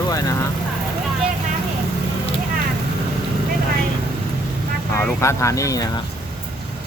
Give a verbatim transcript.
ด้วยนะฮะลูกค้าทานนี่นะฮะ